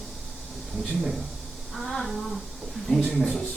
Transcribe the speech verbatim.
동칭내가. 아, 동칭내가.